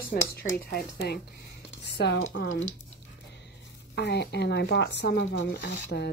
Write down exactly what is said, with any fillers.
Christmas tree type thing. So, um, I, and I bought some of them at the